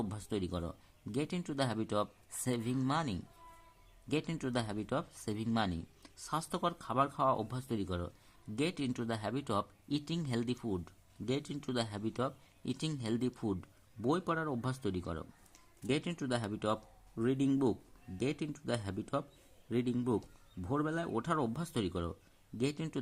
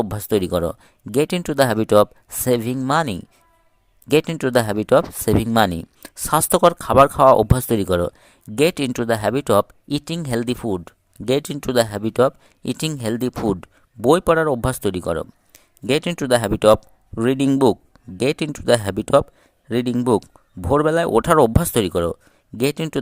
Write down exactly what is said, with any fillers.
অভ্যাস তৈরি করো। Gate into the habit of saving money. Gate into the habit of saving মানি। স্বাস্থ্যকর খাবার খাওয়া অভ্যাস তৈরি করো। Gate into the habit of eating healthy food. Gate into the habit of eating healthy food. বই পড়ার অভ্যাস তৈরি করো। Gate into the habit of reading book. Gate into the habit of reading book. ভোরবেলায় ওঠার অভ্যাস তৈরি করো। Gate into